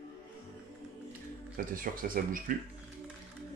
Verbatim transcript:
Ça, t'es sûr que ça, ça bouge plus?